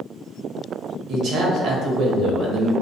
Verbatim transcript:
He tapped at the window and the